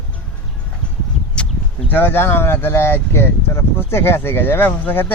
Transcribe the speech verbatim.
চলো জানা আমরা তাহলে আজকে চলো ফুচকা খেয়ে আসে গেছে ফুচকা খেতে।